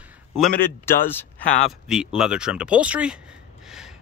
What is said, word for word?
Limited does have the leather trimmed upholstery.